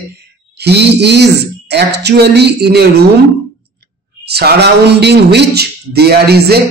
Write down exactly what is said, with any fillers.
he is actually in a room surrounding which there is a